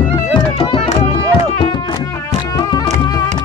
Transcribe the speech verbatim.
(no speech)